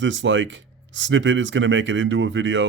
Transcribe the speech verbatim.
this like snippet is gonna make it into a video.